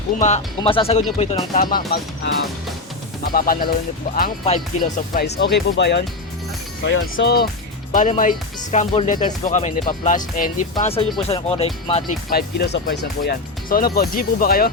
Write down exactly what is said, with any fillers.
Kung, ma kung masasagot nyo po ito ng tama, mag, uh, mapapanalo nyo po ang five kilos of rice. Okay po ba yun? So yun. So, bali may scrambled letters po kami, hindi pa flash. And if answer nyo po siya ng correct, matik five kilos of rice na po yan. So ano po, G po ba kayo?